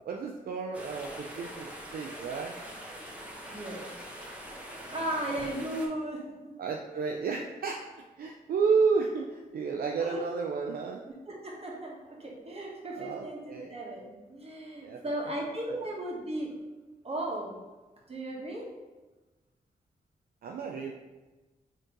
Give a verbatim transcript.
What's the score of the Christmas speech, right? Yeah. I am good. That's great. Yeah. Woo! You, I got another one, huh? Okay, for fifteen to Okay. seven. Yeah, So I think fifteen. I would be. Oh, do you agree? I'm not agree.